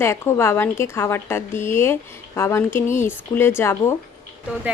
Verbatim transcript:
দেখো বাবানকে খাবারটা দিয়ে বাবানকে নিয়ে স্কুলে যাব। তো